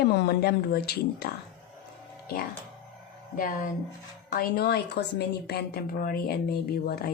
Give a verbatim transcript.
memendam dua cinta, ya. Dan I know I caused many pain temporary and maybe what I